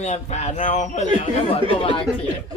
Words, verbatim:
งานป่าเราไปแล้วก็บอกว่าบางที